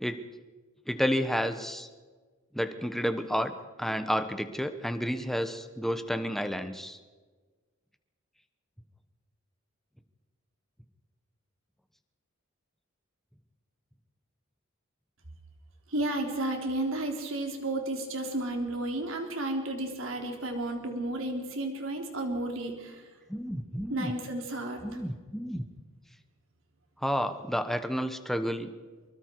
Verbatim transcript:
It Italy has that incredible art and architecture, and Greece has those stunning islands. Yeah, exactly. And the history is both is just mind blowing. I'm trying to decide if I want to more ancient ruins or more re- Renaissance art. Ah, the eternal struggle